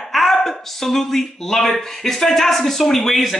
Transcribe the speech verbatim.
absolutely love it. It's fantastic in so many ways.